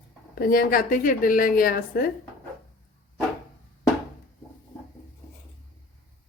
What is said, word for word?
അപ്പം ഞാൻ കത്തിച്ചിട്ടില്ല ഗ്യാസ്.